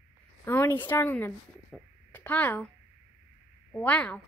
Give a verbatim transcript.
Oh, and he's starting to pile. Wow.